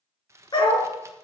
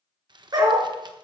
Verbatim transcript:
(no speech)